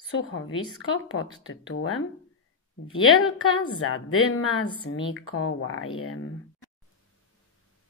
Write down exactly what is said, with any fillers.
słuchowisko pod tytułem Wielka zadyma z Mikołajem.